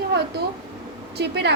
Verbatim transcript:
হয়তো চেপে রাখ